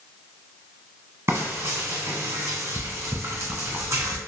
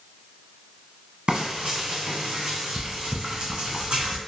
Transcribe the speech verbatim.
(no speech)